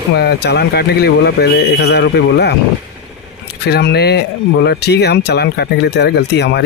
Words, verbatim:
चालान काटने के लिए बोला, पहले एक हज़ार रुपये बोला, फिर हमने बोला ठीक है हम चालान काटने के लिए तैयार है, गलती हमारी